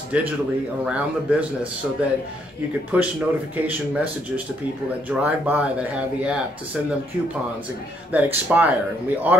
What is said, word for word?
digitally around the business so that you could push notification messages to people that drive by that have the app to send them coupons that expire. And we auto